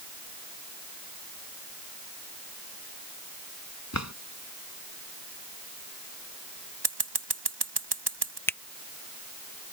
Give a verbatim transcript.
(no speech)